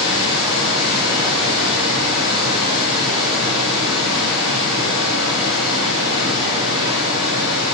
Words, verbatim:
(no speech)